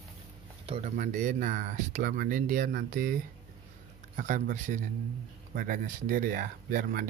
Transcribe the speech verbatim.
atau udah mandiin. Nah setelah mandiin dia nanti akan bersihin badannya sendiri ya, biar mandi